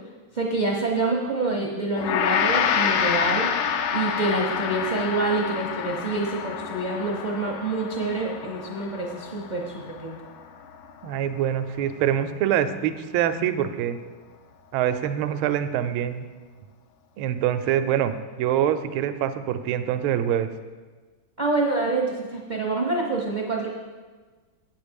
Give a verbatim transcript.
O sea, que ya salgamos como de, de lo animado y lo real, y que la historia sea igual y que la historia siga y se construya de una forma muy chévere. Eso me parece súper, súper bien. Ay, bueno, sí, esperemos que la de Stitch sea así porque a veces no salen tan bien. Entonces, bueno, yo si quieres paso por ti entonces el jueves. Ah, bueno, dale, entonces te espero. Vamos a la función de cuatro.